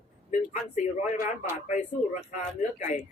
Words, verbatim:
หนึ่งพันสี่ร้อย ล้านบาทไปสู้ราคาเนื้อไก่